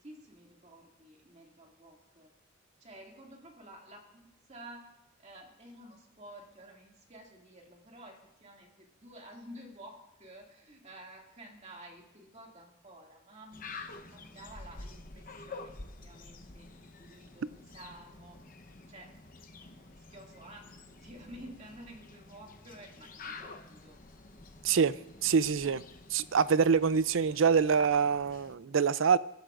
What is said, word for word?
tantissimi ricordi mental walk. Cioè, ricordo proprio la, la pizza, eh, erano sporchi, ora mi dispiace dirlo, però effettivamente due, al due wok eh, che andai, ti ricordo ancora, mamma mi dava la pizza, effettivamente, pulito, sano, cioè, rischioso anche, effettivamente, andare in due wok e mangiare tutto. Sì, sì, sì, sì. S- A vedere le condizioni già della, della sala.